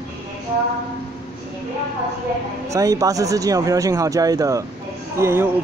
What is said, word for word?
三一八四四经由平流线好嘉义的 E N U